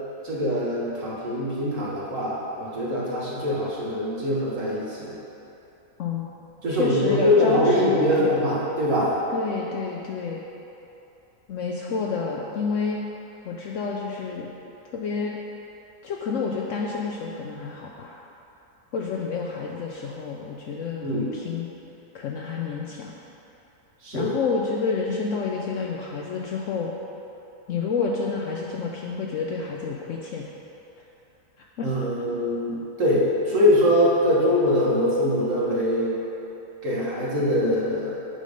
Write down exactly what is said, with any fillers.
这个躺平平躺的话，我觉得它是最好是能结合在一起。哦，就是我确实有们不能朝夕互联合嘛，对吧？对对对，没错的，因为我知道就是特别，就可能我觉得单身的时候可能还好吧，或者说你没有孩子的时候，我觉得很嗯，拼，可能还勉强。然后是，我觉得人生到一个阶段，有孩子之后，你如果真的还是这么拼，会觉得对孩子有亏欠。嗯，对，所以说在中国的很多父母认为给孩子的